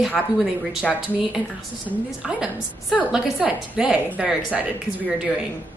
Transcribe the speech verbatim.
happy when they reached out to me and asked to send me these items. So like I said, today, very excited because we are doing